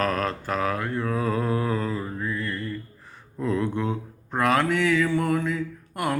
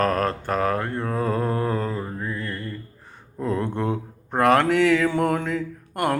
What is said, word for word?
বাতায়নে ওগো প্রাণে মনে